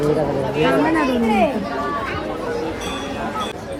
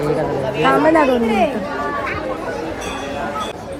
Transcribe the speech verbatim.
थांब ना दोन मिनिट.